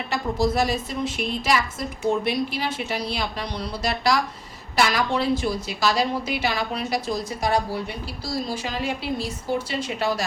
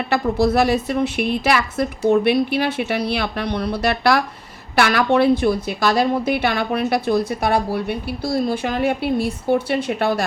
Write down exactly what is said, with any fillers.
একটা প্রপোজাল এসছে এবং সেইটা অ্যাকসেপ্ট করবেন কি না সেটা নিয়ে আপনার মনের মধ্যে একটা টানাপোড়েন চলছে। কাদের মধ্যে এই টানাপোড়েনটা চলছে তারা বলবেন, কিন্তু ইমোশনালি আপনি মিস করছেন সেটাও